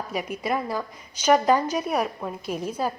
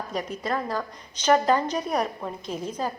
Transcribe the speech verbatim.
आपल्या पितरांना श्रद्धांजली अर्पण केली जाते.